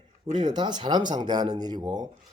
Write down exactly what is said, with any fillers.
우리는 다 사람 상대하는 일이고